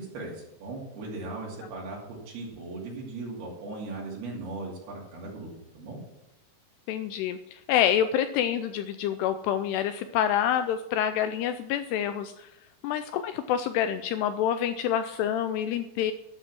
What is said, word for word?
Estresse. Bom, o ideal é separar por tipo ou dividir o galpão em áreas menores para cada grupo, tá bom? Entendi. É, eu pretendo dividir o galpão em áreas separadas para galinhas e bezerros. Mas como é que eu posso garantir uma boa ventilação e limpeza